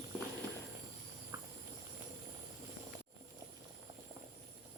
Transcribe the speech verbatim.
(no speech)